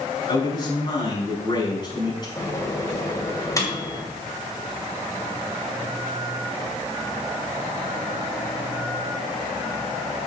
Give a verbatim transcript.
Out of his mind it raged in a